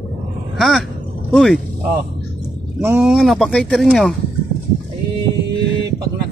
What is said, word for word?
Ha? Uy. Oh. Nung ano, pang catering nyo? Eh, pag